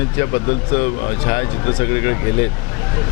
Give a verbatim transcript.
बद्दलचं छायाचित्र सगळीकडे गेलेत.